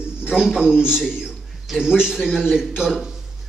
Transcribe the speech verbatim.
rompan un sello, demuestren al lector